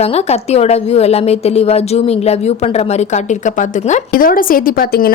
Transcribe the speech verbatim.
கத்தியோட view எல்லாமே தெளிவா ஜூமிங்ல view பண்ற மாதிரி காட்டியிருக்க பாத்துங்க. இதோட சேர்த்து பாத்தீங்கன்னா